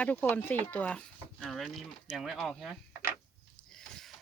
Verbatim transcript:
ทุกคนสี่ตัวอ่ามันมียังไม่ออกใช่ไหม